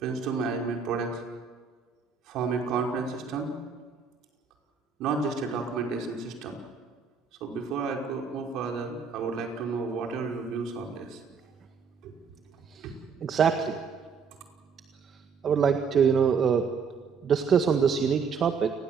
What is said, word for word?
Prince two management products form a confidence system, not just a documentation system. So before I go move further, I would like to know what are your views on this. Exactly. I would like to, you know, uh, discuss on this unique topic